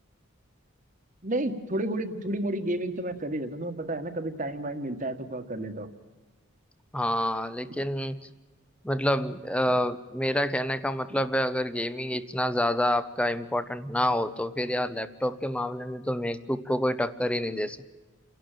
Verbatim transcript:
नहीं, थोड़ी मोड़ी थोड़ी मोड़ी गेमिंग तो मैं कर ही लेता हूँ, तुम्हें पता है ना, कभी टाइम वाइम मिलता है तो कर लेता हूँ। हाँ लेकिन मतलब अ, मेरा कहने का मतलब है, अगर गेमिंग इतना ज्यादा आपका इम्पोर्टेंट ना हो तो फिर यार लैपटॉप के मामले में तो मैकबुक को कोई टक्कर ही नहीं दे सकता।